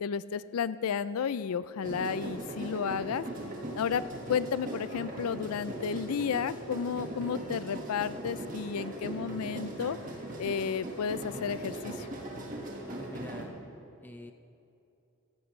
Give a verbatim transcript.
te lo estés planteando y ojalá y sí lo hagas. Ahora, cuéntame, por ejemplo, durante el día, ¿cómo cómo te repartes y en qué momento, eh, puedes hacer ejercicio? Mira, eh